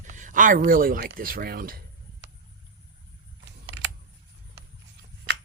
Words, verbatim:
I really like this round.